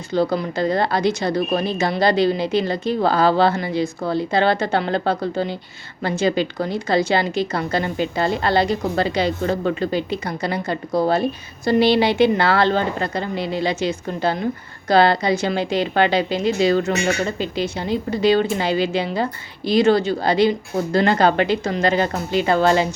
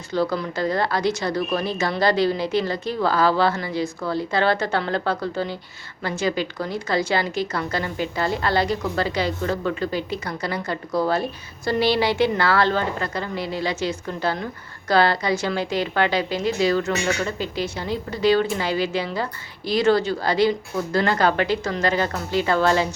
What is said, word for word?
శ్లోకం ఉంటుంది కదా, అది చదువుకొని గంగాదేవిని అయితే ఇళ్ళకి ఆవాహనం చేసుకోవాలి. తర్వాత తమలపాకులతోని మంచిగా పెట్టుకొని కలశానికి కంకణం పెట్టాలి. అలాగే కొబ్బరికాయ కూడా బొట్లు పెట్టి కంకణం కట్టుకోవాలి. సో నేనైతే నా అలవాటు ప్రకారం నేను ఇలా చేసుకుంటాను. కలశం అయితే ఏర్పాటు అయిపోయింది. దేవుడి రూమ్లో కూడా పెట్టేశాను. ఇప్పుడు దేవుడికి నైవేద్యంగా ఈరోజు అది పొద్దున కాబట్టి తొందరగా కంప్లీట్ అవ్వాలని